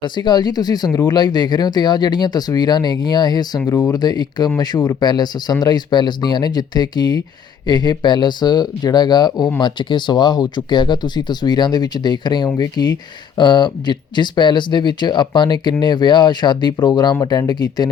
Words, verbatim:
ਸਤਿ ਸ਼੍ਰੀ ਅਕਾਲ ਜੀ, ਤੁਸੀਂ ਸੰਗਰੂਰ ਲਾਈਵ ਦੇਖ ਰਹੇ ਹੋ ਤੇ ਆ ਜਿਹੜੀਆਂ ਤਸਵੀਰਾਂ ਨੇਗੀਆਂ ਇਹ ਸੰਗਰੂਰ ਦੇ ਇੱਕ ਮਸ਼ਹੂਰ ਪੈਲੇਸ ਸਨਰਾਈਜ਼ ਪੈਲੇਸ ਦੀਆਂ ਨੇ, ਜਿੱਥੇ ਕਿ ਇਹ ਪੈਲੇਸ ਜਿਹੜਾ ਹੈਗਾ ਉਹ ਮੱਚ ਕੇ ਸਵਾਹ ਹੋ ਚੁੱਕਿਆ ਹੈਗਾ। ਤੁਸੀਂ ਤਸਵੀਰਾਂ ਦੇ ਵਿੱਚ ਦੇਖ ਰਹੇ ਹੋਗੇ ਕਿ ਜਿਸ ਪੈਲੇਸ ਦੇ ਵਿੱਚ ਆਪਾਂ ਨੇ ਕਿੰਨੇ ਵਿਆਹ ਸ਼ਾਦੀ ਪ੍ਰੋਗਰਾਮ ਅਟੈਂਡ ਕੀਤੇ ਨੇ।